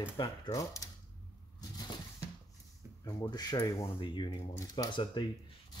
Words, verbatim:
backdrop, and we'll just show you one of the Union ones. But like I said, the